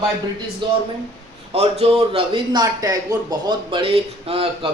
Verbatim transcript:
by British government। और जो रविन्द्रनाथ टैगोर बहुत बड़े